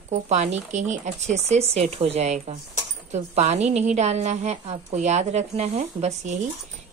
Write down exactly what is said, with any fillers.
को पानी के ही अच्छे से सेट हो जाएगा। तो पानी नहीं डालना है, आपको याद रखना है बस यही